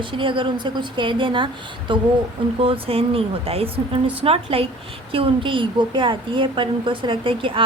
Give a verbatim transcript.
Specially अगर उनसे कुछ कह देना तो वो उनको सहन नहीं होता है। इट्स इट्स नॉट लाइक कि उनके ईगो पे आती है, पर उनको ऐसा लगता है कि